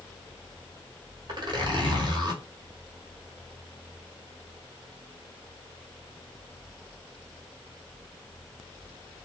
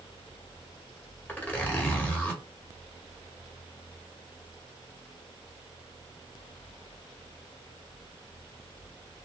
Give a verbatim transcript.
(no speech)